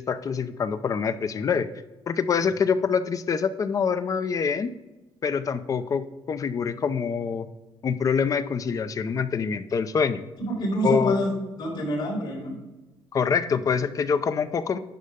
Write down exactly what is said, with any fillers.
está clasificando para una depresión leve. Porque puede ser que yo por la tristeza pues no duerma bien, pero tampoco configure como un problema de conciliación o mantenimiento del sueño. No, incluso o, puede no tener hambre, ¿no? Correcto, puede ser que yo coma un poco